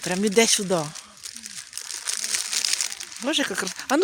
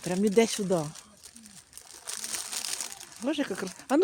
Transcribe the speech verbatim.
Прям іде сюди. Боже, яка краса.